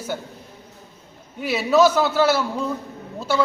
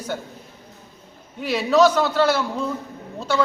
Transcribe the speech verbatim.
చేశారు. ఇవి ఎన్నో సంవత్సరాలుగా మూ మూతబడి